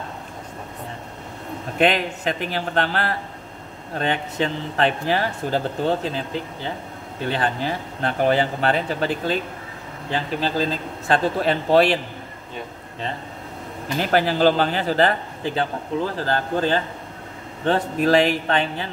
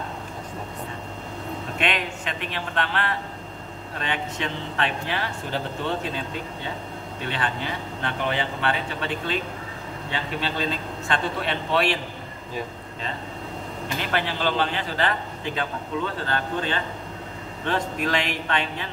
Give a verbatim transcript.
Oke, setting yang pertama, reaction type-nya sudah betul kinetik ya pilihannya. Nah kalau yang kemarin coba diklik yang kimia klinik satu itu endpoint ya. Ya. Ini panjang gelombangnya sudah tiga puluh, sudah akur ya. Terus delay time-nya